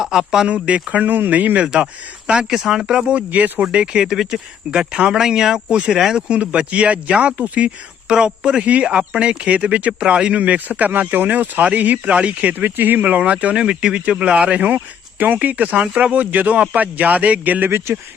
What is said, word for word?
ਆਪਾਂ ਨੂੰ ਦੇਖਣ ਨੂੰ ਨਹੀਂ ਮਿਲਦਾ। ਤਾਂ ਕਿਸਾਨ ਭਰਾਵੋ, ਜੇ ਤੁਹਾਡੇ ਖੇਤ ਵਿੱਚ ਗੱਠਾਂ ਬਣਾਈਆਂ, ਕੁਛ ਰਹਿੰਦ ਖੂੰਦ ਬਚੀ ਆ, ਜਾਂ ਤੁਸੀਂ ਪ੍ਰੋਪਰ ਹੀ ਆਪਣੇ ਖੇਤ ਵਿੱਚ ਪਰਾਲੀ ਨੂੰ ਮਿਕਸ ਕਰਨਾ ਚਾਹੁੰਦੇ ਹੋ, ਸਾਰੀ ਹੀ ਪਰਾਲੀ ਖੇਤ ਵਿੱਚ ਹੀ ਮਿਲਾਉਣਾ ਚਾਹੁੰਦੇ ਹੋ, ਮਿੱਟੀ ਵਿੱਚ ਮਿਲਾ ਰਹੇ ਹੋ, ਕਿਉਂਕਿ ਕਿਸਾਨ ਭਰਾਵੋ ਜਦੋਂ ਆਪਾਂ ਜ਼ਿਆਦਾ ਗਿੱਲ ਵਿੱਚ